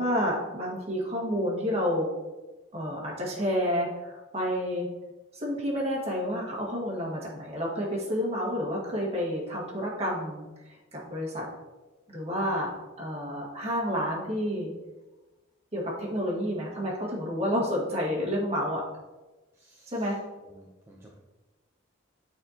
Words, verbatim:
ว่าบางทีข้อมูลที่เราเอ่ออาจจะแชร์ไปซึ่งพี่ไม่แน่ใจว่าเขาเอาข้อมูลเรามาจากไหนเราเคยไปซื้อเมาส์หรือว่าเคยไปทำธุรกรรมกับบริษัทหรือว่าเอ่อห้างร้านที่เกี่ยวกับเทคโนโลยีไหมทำไมเขาถึงรู้ว่าเราสนใจเรื่องเมาส์อ่ะใช่ไหมผมจะ